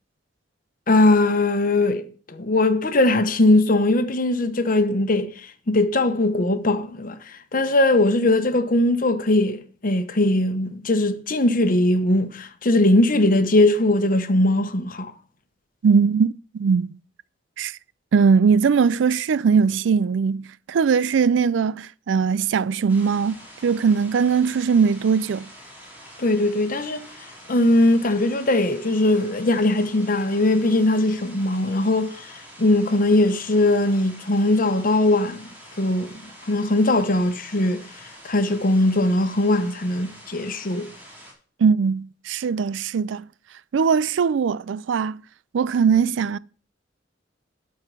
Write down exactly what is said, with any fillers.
呃，我不觉得它轻松，因为毕竟是这个，你得你得照顾国宝，对吧？但是我是觉得这个工作可以，哎，可以就是近距离无，就是零距离的接触这个熊猫很好。嗯嗯。嗯，你这么说是很有吸引力，特别是那个呃小熊猫，就是可能刚刚出生没多久。对对对，但是，嗯，感觉就得就是压力还挺大的，因为毕竟它是熊猫，然后，嗯，可能也是你从早到晚就，可能很早就要去开始工作，然后很晚才能结束。嗯，是的，是的。如果是我的话，我可能想。